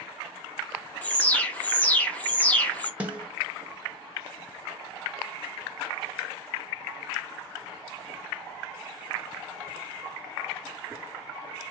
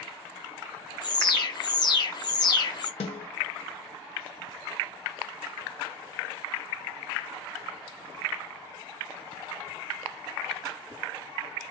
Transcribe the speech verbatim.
(no speech)